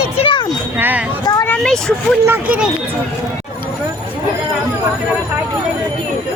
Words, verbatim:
হ্যাঁ তখন আমি সুপর্ণাকে দেখেছি।